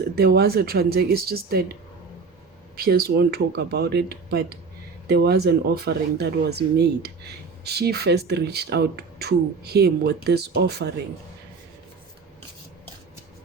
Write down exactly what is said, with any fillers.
there was a transaction. It's just that Pierce won't talk about it, but there was an offering that was made. She first reached out to him with this offering.